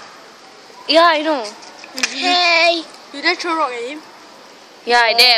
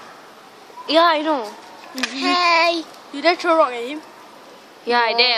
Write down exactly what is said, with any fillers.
Yeah, I know. Hey. You did throw rock at him? Yeah, I did.